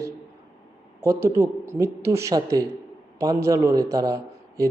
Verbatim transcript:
কতটুক মৃত্যুর সাথে পাঞ্জা লড়ে তারা